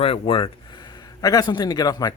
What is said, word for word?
right word. I got something to get off my